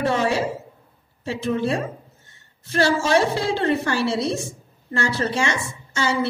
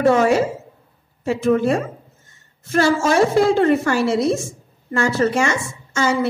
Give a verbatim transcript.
oil, petroleum, from oil field to refineries, natural gas and